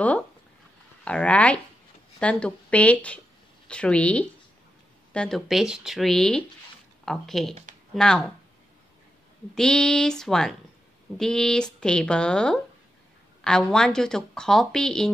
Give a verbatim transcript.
Alright, turn to page three. Turn to page three. Okay, now this one, this table, I want you to copy in